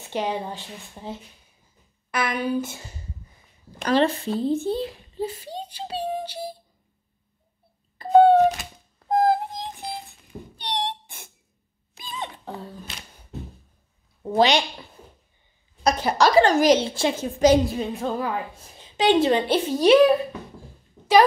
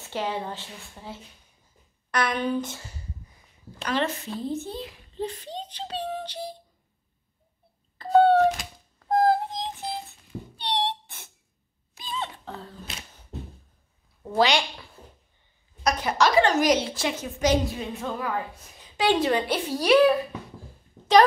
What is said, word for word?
scared, I should say. And I'm gonna feed you. I'm gonna feed you, Benji. Come on, come on, eat it. Eat. Oh. Wet. Okay, I'm gonna really check if Benjamin's alright. Benjamin, if you